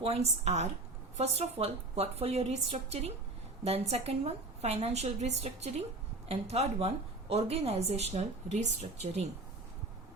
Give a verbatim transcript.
points are, first of all, portfolio restructuring, then second one, financial restructuring, and third one, organizational restructuring.